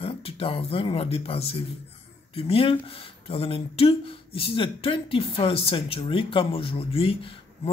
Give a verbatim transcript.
uh, two thousand, on a dépassé deux mille, two thousand two. This is the twenty-first century, comme aujourd'hui,